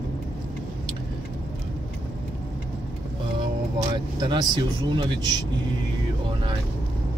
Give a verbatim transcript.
Ovaj, Tanasije Uzunović i onaj